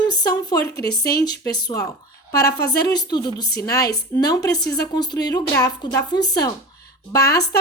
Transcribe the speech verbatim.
a unção for crescente, pessoal, para fazer o estudo dos sinais, não precisa construir o gráfico da função. Basta